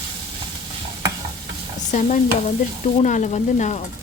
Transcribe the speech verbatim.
செமனில் வந்து டூனாவில் வந்து நான்